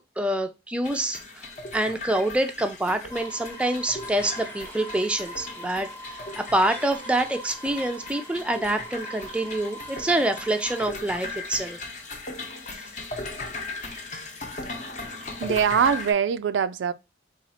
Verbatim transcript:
uh, queues and crowded compartments sometimes test the people patience, but a part of that experience people adapt and continue. It's a reflection of life itself. They are very good observe.